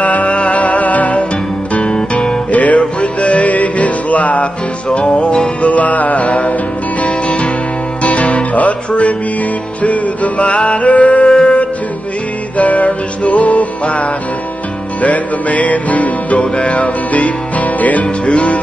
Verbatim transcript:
Every day his life is on the line. A tribute to the miner, to me there is no finer than the men who go down deep into